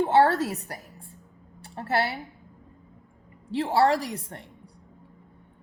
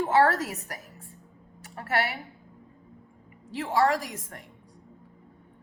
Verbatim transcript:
You are these things, okay? You are these things.